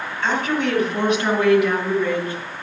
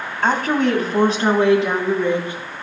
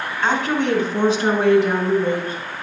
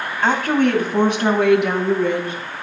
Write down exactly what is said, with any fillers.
After we had forced our way down the ridge,